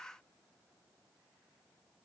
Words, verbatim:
(no speech)